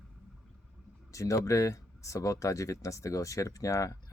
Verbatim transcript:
Dzień dobry, sobota dziewiętnastego sierpnia.